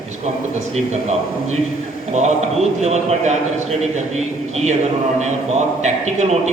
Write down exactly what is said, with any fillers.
इसको हमको तस्लीम करना होगा जी। बहुत बूथ लेवल पर जाकर स्टडी करनी की अगर उन्होंने बहुत टैक्टिकल वोटिंग